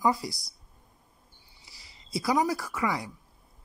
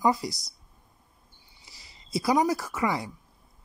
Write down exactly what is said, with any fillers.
office. Economic crime